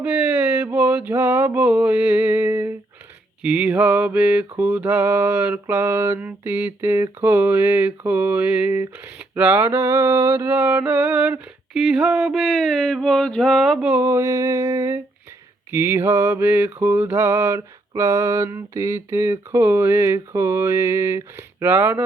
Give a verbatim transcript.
হবে বোঝা বয়ে, কি হবে ক্ষুধার ক্লান্তিতে খোয়ে খোয়ে, রানার রানার কি হবে বোঝা বয়ে, কি হবে ক্ষুধার ক্লান্তিতে খোয়ে খোয়ে, রানা